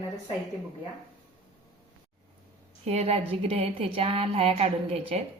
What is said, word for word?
साहित्य बघूया. हे राजगिरे आहेत, ह्याच्या लाह्या काढून घ्यायचे आहेत.